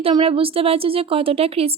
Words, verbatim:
তোমরা বুঝতে পারছো যে কতটা ক্রিস্পি